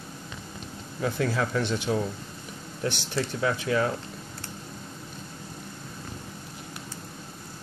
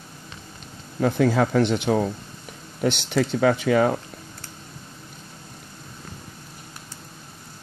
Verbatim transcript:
Nothing happens at all. Let's take the battery out.